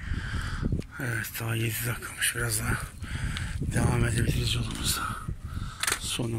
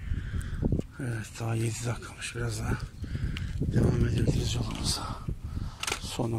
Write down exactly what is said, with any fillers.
Evet, daha yedi dakikamış, biraz daha devam edebiliriz yolumuza. Sonra